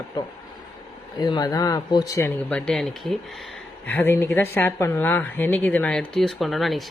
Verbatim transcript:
இது மாதிரி தான் போச்சு அன்றைக்கி பர்த்டே அன்றைக்கி. அது இன்றைக்கி தான் ஷேர் பண்ணலாம். என்றைக்கு இதை நான் எடுத்து யூஸ் பண்ணுறேன்னா அன்றைக்கி